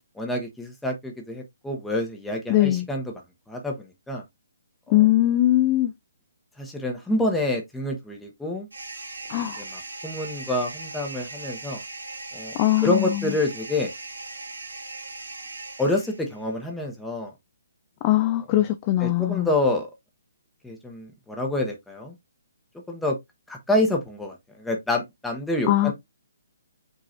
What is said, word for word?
워낙에 기숙사 학교이기도 했고 모여서 이야기할 네. 시간도 많고 하다 보니까 어 음. 사실은 한 번에 등을 돌리고 이제 막 소문과 험담을 하면서 어 그런 아. 것들을 되게 어렸을 때 경험을 하면서 아 어 네 쪼금 그러셨구나. 더 이렇게 좀 뭐라고 해야 될까요? 쪼끔 더 가까이서 본 것 같아요. 그러니까 남 남들 아. 욕한